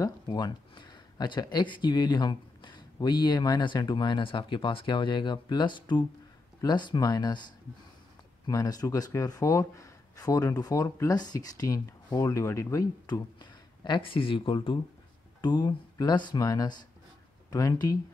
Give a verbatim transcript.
One. अच्छा x की value हम वही है माइनस इंटू माइनस आपके पास क्या हो जाएगा plus two plus minus minus two का square four four into four plus sixteen whole divided by two. X is equal to two plus minus twenty